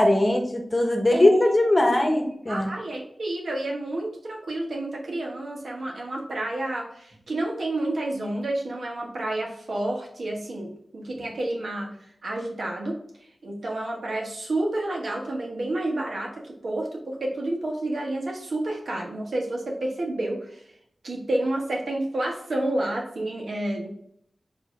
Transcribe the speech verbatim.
Parente, tudo, delícia demais, cara. Ai, é incrível e é muito tranquilo, tem muita criança, é uma é uma praia que não tem muitas ondas, não é uma praia forte, assim, que tem aquele mar agitado. Então é uma praia super legal também, bem mais barata que Porto, porque tudo em Porto de Galinhas é super caro. Não sei se você percebeu que tem uma certa inflação lá, assim, eh